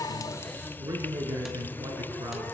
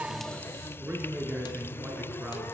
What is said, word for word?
originator and what a crowd.